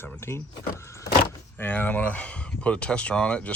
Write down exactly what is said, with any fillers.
seventeen. And I'm gonna put a tester on it just